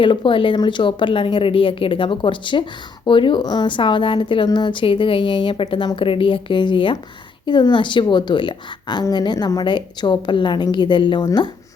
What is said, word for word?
എളുപ്പമല്ലേ നമ്മൾ ചോപ്പറിലാണെങ്കിൽ റെഡിയാക്കി എടുക്കാം. അപ്പോൾ കുറച്ച് ഒരു സാവധാനത്തിലൊന്ന് ചെയ്ത് കഴിഞ്ഞ് കഴിഞ്ഞാൽ പെട്ടെന്ന് നമുക്ക് റെഡിയാക്കുകയും ചെയ്യാം. ഇതൊന്നും നശിച്ചു പോകത്തുമില്ല. അങ്ങനെ നമ്മുടെ ചോപ്പറിലാണെങ്കിൽ ഇതെല്ലാം ഒന്ന്